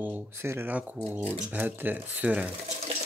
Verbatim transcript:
وسير لك وبهاد السوران.